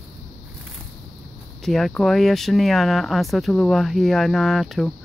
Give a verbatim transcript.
Tia koia shaniana asotuluahi anatu.